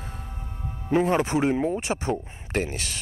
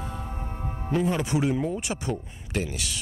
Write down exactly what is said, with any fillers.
Nu har du puttet en motor på, Dennis.